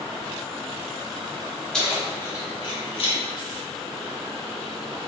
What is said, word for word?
(no speech)